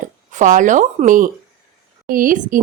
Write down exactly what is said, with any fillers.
follow me. He is in